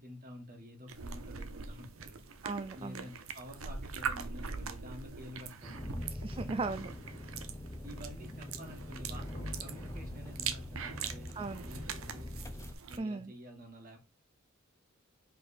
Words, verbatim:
తింటా ఉంటారు. ఏదో ఒక మూట పెట్టుకుంటా ఉంటారు. అవును. అవును. లేదంటే పవర్ సాకెట్ ఏదైనా ఉందనుకోండి దాంట్లో కేబుల్ కట్టుకుంటారు. అవును. ఇవన్నీ చెప్పాలనుకోండి వాస్తవంగా కమ్యూనికేషన్ అనేది ఉన్నట్టుంటే అవును. ఇలా హ్మ్. చెయ్యాలి నాన్న ల్యాప్